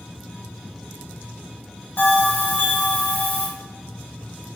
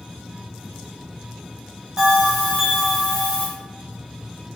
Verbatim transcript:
(no speech)